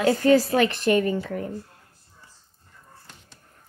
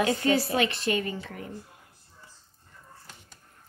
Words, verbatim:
It's just like shaving cream.